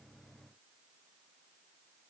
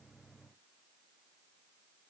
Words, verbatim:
(no speech)